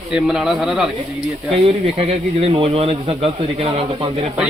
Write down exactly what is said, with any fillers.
ਤੇ ਮਨਾਣਾ ਸਾਰਾ ਰਲ ਕੇ ਚਾਹੀਦੀ ਹੈ। ਕਈ ਵਾਰੀ ਵੇਖਿਆ ਗਿਆ ਕਿ ਜਿਹੜੇ ਨੌਜਵਾਨ ਜਿੱਦਾਂ ਗਲਤ ਤਰੀਕੇ ਨਾਲ ਰੰਗ ਪਾਉਂਦੇ ਨੇ